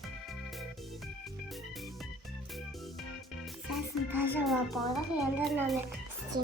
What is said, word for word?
Sensin, пожалуйста, порох, я на номер